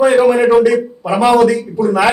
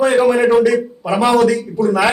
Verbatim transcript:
యుగమైనటువంటి పరమావధి ఇప్పుడు